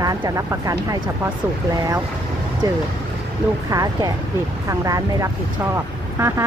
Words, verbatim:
ร้านจะรับประกันให้เฉพาะสุกแล้วจืดลูกค้าแกะดิบทางร้านไม่รับผิดชอบ